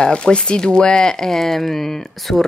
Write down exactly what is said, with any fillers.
uh, questi due ehm, sul